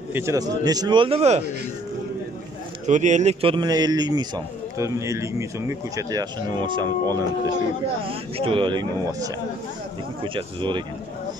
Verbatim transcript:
Kechirasiz. Necha yil bo'ldi bu? to'rt yuz ellik, to'rt million ellik ming so'm. to'rt million ellik ming so'mga ko'chati yaxshi novvosamiz olinibdi. Shu uch to'rt oylik novvoscha. Lekin ko'chati zo'r ekan.